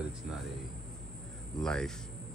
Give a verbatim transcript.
It's not a life